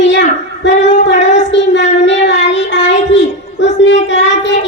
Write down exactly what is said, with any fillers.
मिला, पर वो पड़ोस की मांगने वाली आई थी। उसने कहा कि